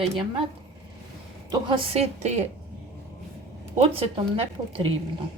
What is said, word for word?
Є мед, то гасити оцетом не потрібно.